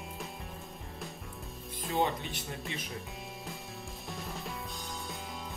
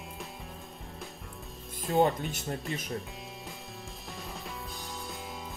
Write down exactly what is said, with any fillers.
Все отлично пишет.